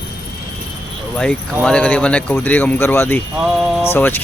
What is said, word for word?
भाई हमारे करीबन ने कबूतरी कम करवा दी समझ